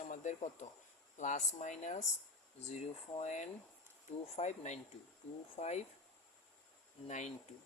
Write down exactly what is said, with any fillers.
আমাদের কত plus minus zero point two five nine two two five nine two